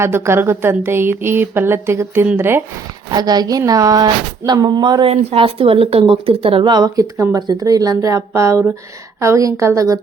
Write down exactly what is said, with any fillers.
ಅದು ಕರಗುತ್ತಂತೆ ಈ ಪಲ್ಯ ತೆಗೆ ತಿಂದರೆ. ಹಾಗಾಗಿ ನಾ ನಮ್ಮಮ್ಮವ್ರು ಏನು ಜಾಸ್ತಿ ಹೊಲಕ್ಕೆ ಹಂಗೆ ಹೋಗ್ತಿರ್ತಾರಲ್ವ ಅವಾಗ ಕಿತ್ಕೊಂಬರ್ತಿದ್ರು. ಇಲ್ಲಾಂದರೆ ಅಪ್ಪ ಅವರು ಅವಾಗಿನ ಕಾಲದಾಗ